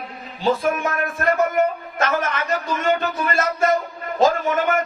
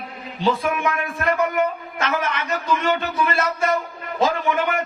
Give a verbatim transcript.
মুসলমানের ছেলে বললো তাহলে আগে তুমি ওঠো, তুমি লাভ দাও। ওর মনে মনে